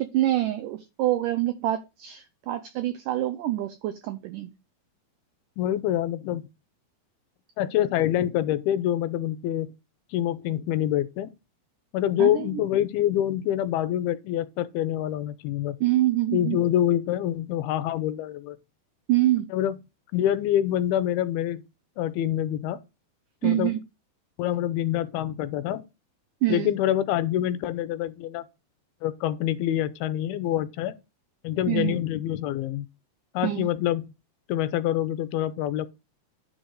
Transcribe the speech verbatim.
कितने उसको हो गए होंगे, पाँच पाँच करीब साल हो गए होंगे उसको इस कंपनी में। वही तो यार, मतलब अच्छे साइडलाइन कर देते जो मतलब उनके टीम ऑफ थिंग्स में नहीं बैठते। मतलब जो अरे उनको वही चाहिए जो उनके ना बाजू में बैठ के यस सर कहने वाला होना चाहिए बस। हम्म कि हम्म जो जो वही करे उनको हाँ हाँ बोलना है बस। हम्म मतलब क्लियरली एक बंदा मेरा मेरे टीम में भी था, तो हम्म मतलब हम्म पूरा मतलब दिन रात काम करता था, हम्म लेकिन थोड़ा बहुत आर्ग्यूमेंट कर लेता था कि ना कंपनी के लिए ये अच्छा नहीं है, वो अच्छा है, एकदम हम्म जेन्यून रिव्यूज वगैरह। हाँ कि हम्म मतलब तुम ऐसा करोगे तो थोड़ा प्रॉब्लम